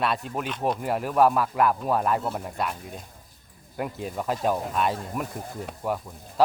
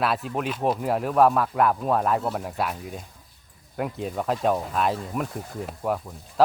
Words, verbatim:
นาสิบริโภคเนื้อหรือว่ามักลาบงัวหลายกว่าบรรดาสั่งอยู่เด้สังเกตว่าเขาเจ้าขายนี่มันคือเกินกว่าคน